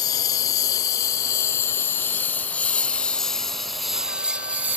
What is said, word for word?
(no speech)